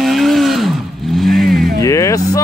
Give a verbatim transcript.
Yes, sir.